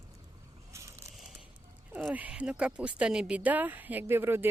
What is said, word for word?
Ой, ну капуста не біда, якби вродила.